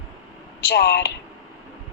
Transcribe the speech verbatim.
चार